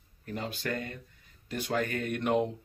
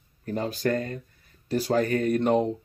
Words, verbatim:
You know what I'm saying? This right here, you know,